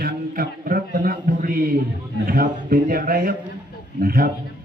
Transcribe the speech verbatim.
ทางกับรัตนบุรีนะครับเป็นอย่างไรครับนะครับ